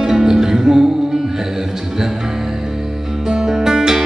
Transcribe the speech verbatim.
but you won't have to die.